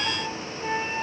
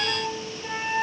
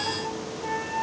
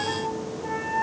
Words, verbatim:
(no speech)